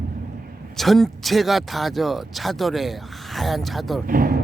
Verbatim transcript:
전체가 다 저 차돌에 하얀 차돌.